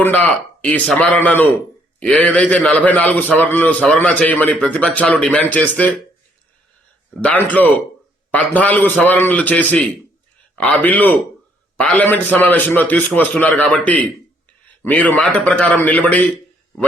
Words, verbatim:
ఈ సవరణను ఏదైతే నలభై నాలుగు సవరణను సవరణ చేయమని ప్రతిపక్షాలు డిమాండ్ చేస్తే దాంట్లో పద్నాలుగు సవరణలు చేసి ఆ బిల్లు పార్లమెంట్ సమావేశంలో తీసుకువస్తున్నారు కాబట్టి మీరు మాట ప్రకారం నిలబడి